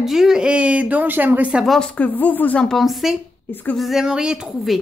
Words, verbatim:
Et donc j'aimerais savoir ce que vous vous en pensez et ce que vous aimeriez trouver.